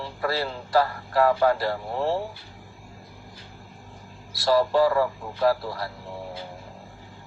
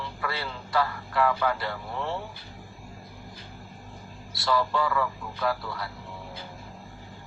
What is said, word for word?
perintah kepadamu sapa rabbuka Tuhanmu.